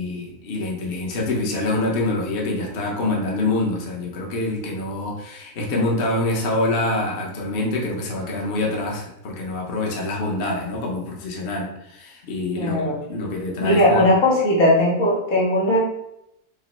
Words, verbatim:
y, y la inteligencia artificial es una tecnología que ya está comandando el mundo. O sea, yo creo que el que no esté montado en esa ola actualmente, creo que se va a quedar muy atrás porque no va a aprovechar las bondades, ¿no? Como profesional y lo, Claro. lo que te trae. Mira, una cosita, tengo, tengo una